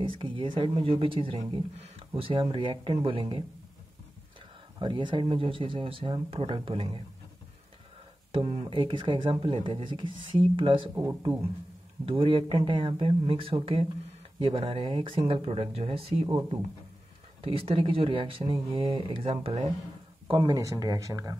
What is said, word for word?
इसकी ये साइड में जो भी चीज़ रहेंगी उसे हम रिएक्टेंट बोलेंगे और ये साइड में जो चीज़ है उसे हम प्रोडक्ट बोलेंगे। तुम एक इसका एग्जांपल लेते हैं, जैसे कि सी प्लस ओ टू, दो रिएक्टेंट हैं यहाँ पे मिक्स होके ये बना रहे हैं एक सिंगल प्रोडक्ट जो है सी ओ टू। तो इस तरह की जो रिएक्शन है ये एग्जांपल है कॉम्बिनेशन रिएक्शन का।